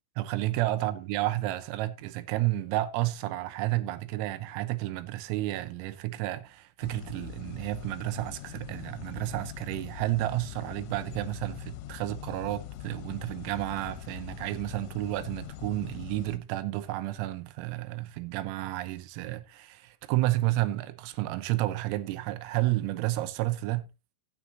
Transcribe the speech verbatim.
طب خليني كده اقطع دقيقة واحدة اسألك اذا كان ده اثر على حياتك بعد كده، يعني حياتك المدرسية اللي هي الفكرة، فكرة ال... ان هي في مدرسة عسكر... مدرسة عسكرية، هل ده اثر عليك بعد كده مثلا في اتخاذ القرارات في... وانت في الجامعة، في انك عايز مثلا طول الوقت انك تكون الليدر بتاع الدفعة مثلا في في الجامعة، عايز آه، تكون ماسك مثلا قسم الأنشطة والحاجات دي، هل هل المدرسة أثرت في ده؟